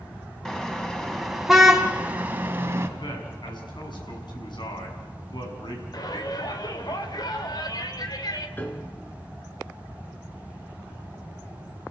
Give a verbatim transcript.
Then, as a telescope to his eye, blood raged.